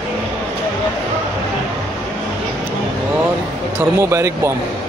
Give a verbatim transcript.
और thermobaric bomb.